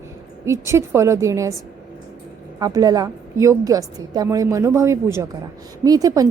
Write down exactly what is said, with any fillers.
इच्छित फलं देण्यास आपल्याला योग्य असते. त्यामुळे मनोभावी पूजा करा. मी इथे पंच